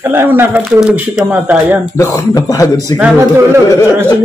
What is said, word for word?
Kailangan mo nakatulog sa kamatayan. Naku, napagod siguro. Nakatulog.